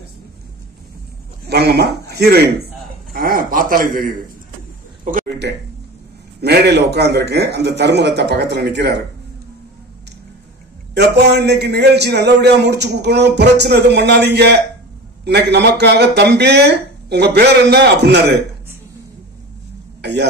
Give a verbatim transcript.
Rangamma heroine பார்த்தாலே தெரியுது. விட்டேன் மேடையில உட்கார்ந்துருக்கு. அந்த தர்மகத்தா பக்கத்துல நிக்கிறாரு. எப்பா இன்னைக்கு நிகழ்ச்சி நல்லபடியா முடிச்சு கொடுக்கணும், பிரச்சனை எதுவும் பண்ணாதீங்க, இன்னைக்கு நமக்காக தம்பி உங்க பேர் என்ன அப்படின்னாரு. ஐயா